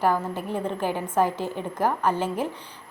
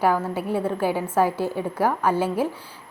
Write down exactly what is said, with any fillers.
ഇഷ്ടമാവുന്നുണ്ടെങ്കിൽ ഇതൊരു ഗൈഡൻസ് ആയിട്ട് എടുക്കുക. അല്ലെങ്കിൽ